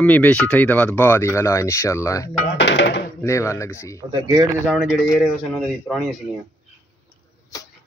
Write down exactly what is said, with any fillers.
मी बेची थई दवा बाद ही वाला इंशाल्लाह लेवा लग सी ओते गेट दे सामने जेड़े एरे उस उन्हां दी पुरानी सीगियां